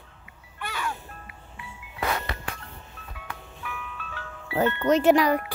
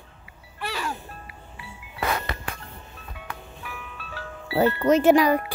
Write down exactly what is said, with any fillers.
Like, we're gonna